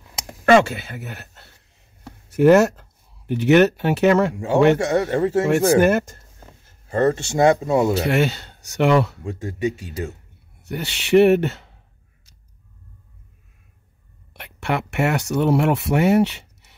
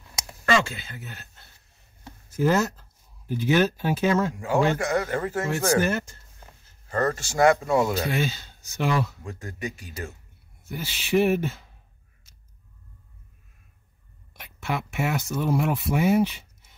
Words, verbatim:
Okay, I got it. See that? Did you get it on camera? No, I got it. Everything's there. It snapped? Heard the snap and all of that. Okay, so. With the dicky do. This should like pop past the little metal flange.